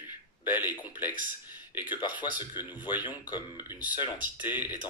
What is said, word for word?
belle et complexe, et que parfois ce que nous voyons comme une seule entité est en